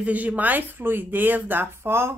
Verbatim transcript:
mais fluidez da forma.